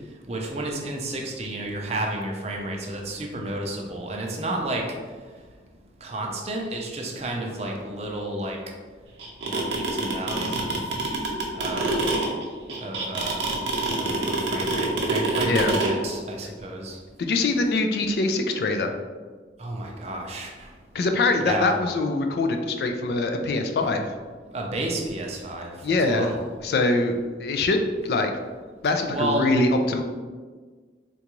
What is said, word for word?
which when it's in sixty, you know, you're halving your frame rate, so that's super noticeable. And it's not like constant, it's just kind of like little like peaks and downs of, of uh, frame rate. Yeah. I suppose. Did you see the new G T A six trailer? Oh my gosh. Because apparently that, yeah. that was all recorded straight from a, a P S five. A base P S five. Yeah, so it should, like, that's like well, a really optimal.